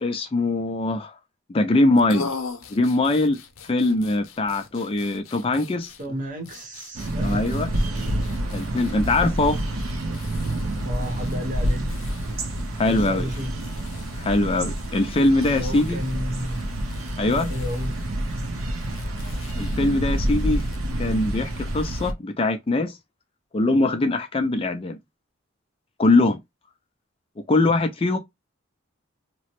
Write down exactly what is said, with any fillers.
اسمه ذا جرين مايل. اه جرين مايل فيلم بتاع تو... آه، توم هانكس. توم هانكس. ايوه الفيلم انت عارفه اهو. اه حد قال لي عليه حلو بس قوي، ما شفتش. حلو قوي الفيلم ده يا سيدي. ممكن. ايوه ايوه قول. الفيلم ده يا سيدي كان بيحكي قصة بتاعت ناس كلهم واخدين احكام بالاعدام كلهم، وكل واحد فيهم